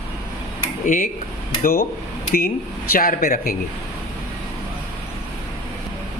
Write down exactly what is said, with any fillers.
एक, दो, तीन, चार पे रखेंगे।